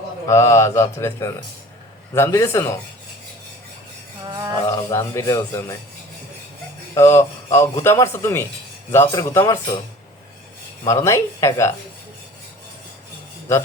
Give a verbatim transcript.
হ্যাঁ যাত্রা স্থানে জানবি রেছে না জানবি রে হচ্ছে না ও গুতা মারছো তুমি যাত্রা গুতা মারছো মারো নাই একা